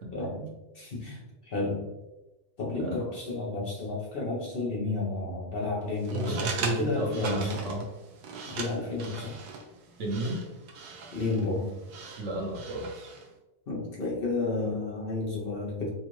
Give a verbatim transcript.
آه، حلو. طب ليه ما جربتش تلعب لايف ستايل؟ على فكرة لايف ستايل جميلة، أنا بلعب رينبو بس كده. تبدأ فيها مثلا اه. دي عارف رينبو صح؟ لمين؟ رينبو. لا لا خالص. بتلاقي كده عيل صغير كده